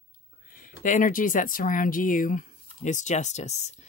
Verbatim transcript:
The energies that surround you is justice.